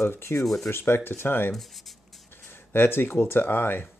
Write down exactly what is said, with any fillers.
of Q with respect to time, that's equal to I.